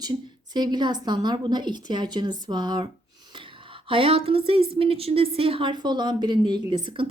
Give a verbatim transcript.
için sevgili aslanlar buna ihtiyacınız var. Hayatınızda ismin içinde S harfi olan biriyle ilgili sıkıntı